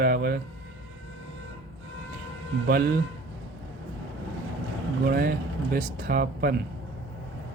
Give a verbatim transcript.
बराबर बल गुणे विस्थापन